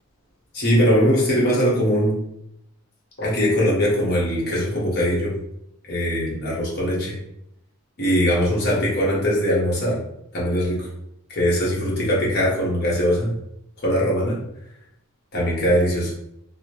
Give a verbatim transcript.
Sí, pero a mí me gusta ir más a lo común aquí de Colombia, como el queso con bocadillo, eh, arroz con leche y digamos un salpicón antes de almorzar. También es rico. Que es así frutica picada con gaseosa, con la romana. También queda delicioso.